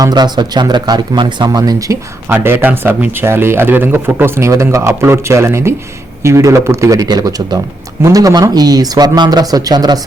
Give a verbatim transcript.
ఆంధ్ర స్వచ్ఛాంధ్ర కార్యక్రమానికి సంబంధించి ఆ డేటాను సబ్మిట్ చేయాలి, అదేవిధంగా ఫొటోస్ని ఏ విధంగా అప్లోడ్ చేయాలనేది ఈ వీడియోలో పూర్తిగా డీటెయిల్గా చూద్దాం. ముందుగా మనం ఈ స్వర్ణాంధ్ర స్వచ్ఛాంధ్ర